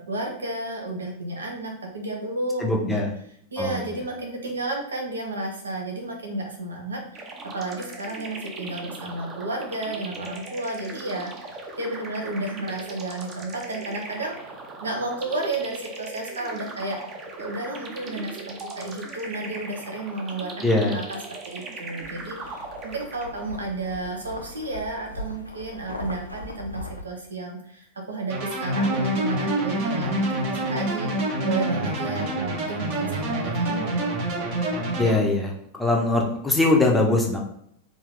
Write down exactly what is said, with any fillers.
keluarga, udah punya anak, tapi dia belum. Sibuknya. Iya, jadi Oke. makin ketinggalan kan dia merasa, jadi makin nggak semangat, apalagi sekarang dia masih tinggal bersama keluarga, dengan orang tua, jadi ya dia benar-benar udah merasa jalan di tempat dan kadang-kadang nggak mau keluar ya dari situasinya sekarang, udah kayak, ya udahlah mungkin udah nasib aku kayak gitu, nah dia udah sering mengeluarkan Iya. kata-kata seperti itu. Jadi mungkin kalau kamu ada solusi ya atau mungkin, eee, pendapat nih tentang situasi yang aku hadapi sekarang dengan teman aku yang kayak aku tadi, boleh banget ya dibantu mungkin saran dari kamu. Iya iya. Kalau menurutku sih udah bagus, Mbak.